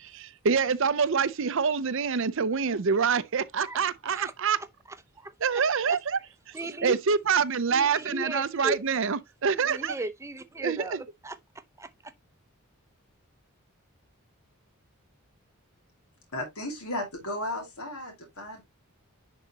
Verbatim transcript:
Yeah, it's almost like she holds it in until Wednesday, right? And she probably laughing at us right now. Yeah, she did. I think she had to go outside to find